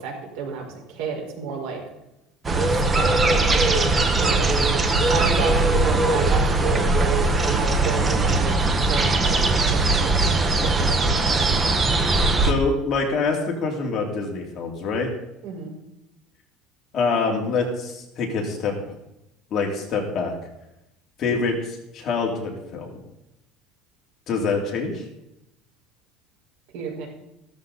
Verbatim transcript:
affected than when I was a kid. It's more like so, like, I asked the question about Disney films, right? Mm-hmm. Um, let's take a step, like, step back. Favorite childhood film? Does that change? Peter Pan.